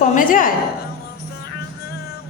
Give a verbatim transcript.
কমে যায়।